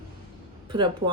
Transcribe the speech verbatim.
put up